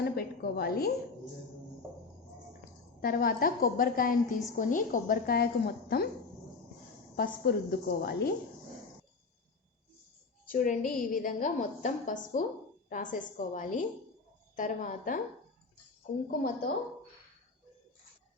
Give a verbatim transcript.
పెట్టుకోవాలి. తర్వాత కొబ్బరికాయను తీసుకొని కొబ్బరికాయకు మొత్తం పసుపు రుద్దుకోవాలి. చూడండి, ఈ విధంగా మొత్తం పసుపు రాసేసుకోవాలి. తర్వాత కుంకుమతో